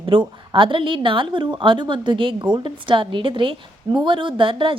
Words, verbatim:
ಅದರಲ್ಲಿ ನಾಲ್ವರು ಹನುಮಂತುಗೆ golden star ನೀಡಿದರೆ ಮೂವರು ಧನರಾಜ್